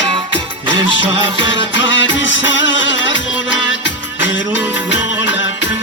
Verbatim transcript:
شاخر کاری سر مرد